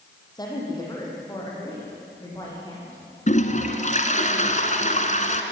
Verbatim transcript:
Seven feet of earth for a grave, replied the cat.